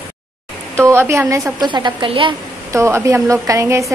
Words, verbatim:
तो अभी हमने सब कुछ सेटअप कर लिया है, तो अभी हम लोग करेंगे इसे